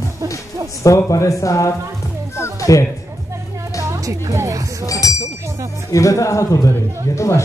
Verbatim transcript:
sto padesát pět. Iveta a Huckleberry, je to vaše.